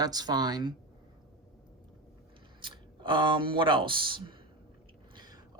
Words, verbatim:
That's fine. Um, what else?